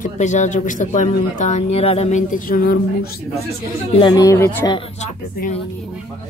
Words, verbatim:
Che paesaggio, questa qua è montagna, raramente ci sono arbusti, la neve c'è, c'è più piena di neve.